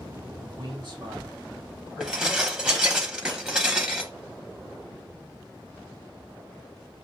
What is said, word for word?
Queen smart.